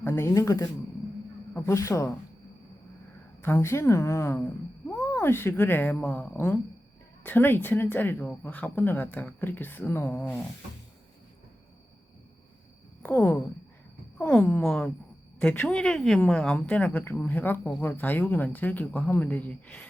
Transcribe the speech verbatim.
아, 내 있는 그대로. 아, 벌써. 당신은, 뭐, 시그래, 뭐, 응? 천 원, 이천 원짜리로 그 화분을 갖다가 그렇게 쓰노. 그, 그럼 뭐, 대충 이렇게 뭐, 아무 때나 그 좀 해갖고, 그 다육이만 즐기고 하면 되지.